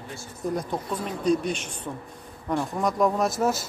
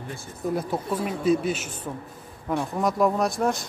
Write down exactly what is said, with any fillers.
ellik to'qqiz ming besh yuz so'm. Mana hurmatli obunachilar,